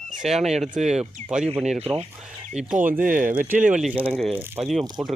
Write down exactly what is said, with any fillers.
சேனை எடுத்து பதிவு பண்ணியிருக்கிறோம். இப்போது வந்து வெற்றிலை வள்ளி கிழங்கு பதிவு போட்டிருக்கோம்.